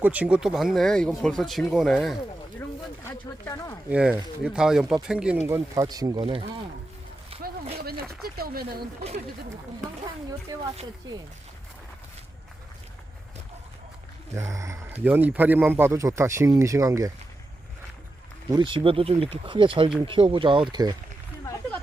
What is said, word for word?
진 것도 많네. 이건 벌써 진 거네. 이런 건 다 줬잖아. 예, 이게 다 연밥 팽기는 건 다 진 거네. 어. 그래서 우리가 맨날 축제 때 오면은 꽃을 제대로 못 보고 항상 요때 왔었지. 야, 연 이파리만 봐도 좋다. 싱싱한 게. 우리 집에도 좀 이렇게 크게 잘 좀 키워보자. 어떻게?